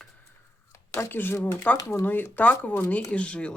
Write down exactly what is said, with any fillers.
Так і живу, так, воно, так вони і жили.